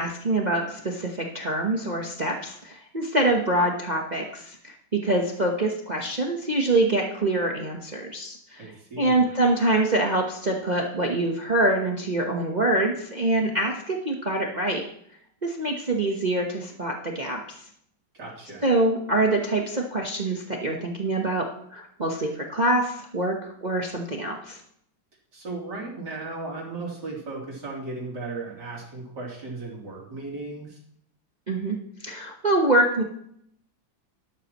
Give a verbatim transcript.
asking about specific terms or steps instead of broad topics, because focused questions usually get clearer answers. I And see. sometimes it helps to put what you've heard into your own words and ask if you've got it right. This makes it easier to spot the gaps. Gotcha. So, are the types of questions that you're thinking about mostly for class, work, or something else? So right now, I'm mostly focused on getting better at asking questions in work meetings. hmm Well, work